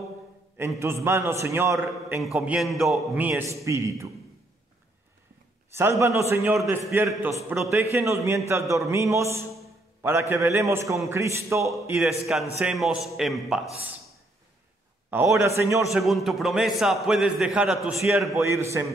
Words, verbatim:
En tus manos, Señor, encomiendo mi espíritu. Sálvanos, Señor, despiertos, protégenos mientras dormimos, para que velemos con Cristo y descansemos en paz. Ahora, Señor, según tu promesa, puedes dejar a tu siervo irse en